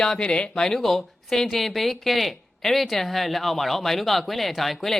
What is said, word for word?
ဖြစ်တဲ့မိုင်နုကိုစင်တင်ပေးခဲ့တဲ့ Eric Ten Hag လက်အောက်မှာတော့မိုင်နုကကွင်းလယ်အတိုင်းကွင်းလယ်